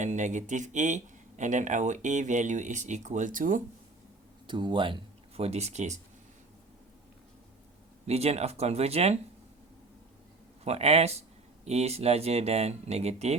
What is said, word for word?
and negative a, and then our a value is equal to to one for this case. Region of convergence for S is larger than negative